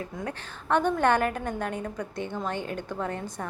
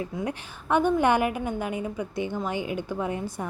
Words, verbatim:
അതും ലാലേട്ടൻ എന്താണെങ്കിലും പ്രത്യേകമായി എടുത്തു പറയാൻ സാധിക്കും.